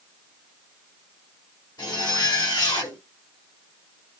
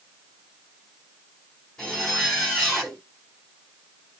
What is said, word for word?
(no speech)